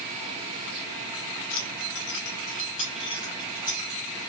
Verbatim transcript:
(no speech)